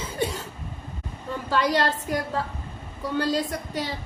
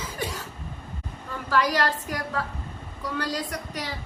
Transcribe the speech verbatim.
हम पाई आर्स के को में ले सकते हैं।